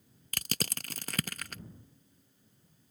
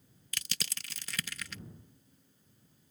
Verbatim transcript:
(no speech)